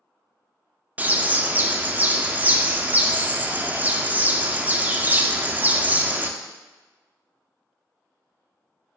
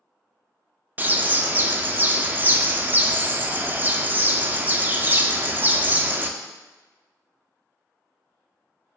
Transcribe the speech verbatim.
(no speech)